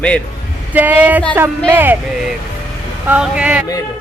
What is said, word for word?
Mer. J. Samir. Mer. Okay. Mer.